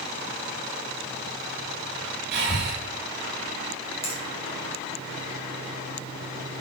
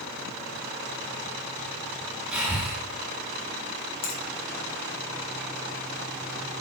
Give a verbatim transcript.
(no speech)